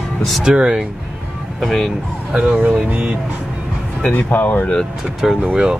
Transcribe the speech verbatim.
The steering, I mean, I don't really need any power to, to turn the wheel.